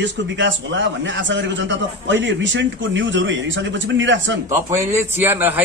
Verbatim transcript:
देशको विकास होला भन्ने आशा गरेको जनता त अहिले रिसेन्टको न्युजहरू हेरिसकेपछि पनि निराश छन्। तपाईले चिया नखाइ